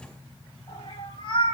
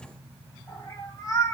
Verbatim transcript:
(no speech)